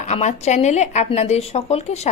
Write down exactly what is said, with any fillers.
আমার চ্যানেলে আপনাদের সকলকে